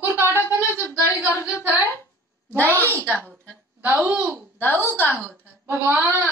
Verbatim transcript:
काटा था ना जब दही गर्ज है दही का होता दाऊ दाऊ का होता भगवान